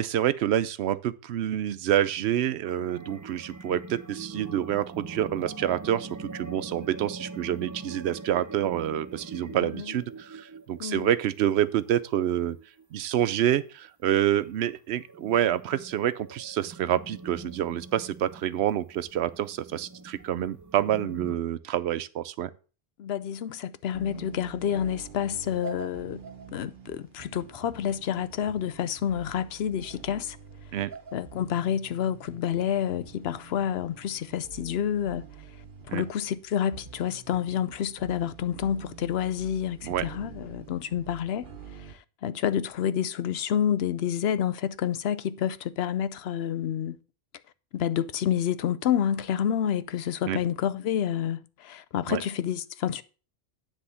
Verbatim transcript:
c'est vrai que là, ils sont un peu plus âgés, heu, donc heu, je pourrais peut-être essayer de réintroduire l'aspirateur, surtout que bon, c'est embêtant si je peux jamais utiliser d'aspirateur, heu, parce qu'ils ont pas l'habitude. Donc c'est Mmh. vrai que je devrais peut-être, heu, y songer, heu, mais et ouais, après c'est vrai qu'en plus ça serait rapide, quoi. Je veux dire l'espace est pas très grand, donc l'aspirateur ça faciliterait quand même pas mal le travail, je pense, ouais. Bah, disons que ça te permet de garder un espace, heu heu, p plutôt propre, l'aspirateur, de façon, heu, rapide, efficace, Mmh. heu, comparé, tu vois, au coup de balai, heu, qui parfois, heu, en plus, c'est fastidieux, heu, pour le Mmh. coup, c'est plus rapide, tu vois? Si tu as envie, en plus, toi, d'avoir ton temps pour tes loisirs et Ouais. cetera, heu, dont tu me parlais, heu, tu vois, de trouver des solutions, des des aides, en fait, comme ça, qui peuvent te permettre, hem, bah, d'optimiser ton temps, hein, clairement, et que ce soit pas Mmh. une corvée, heu. Bon, après, Ouais. tu fais des enfin, tu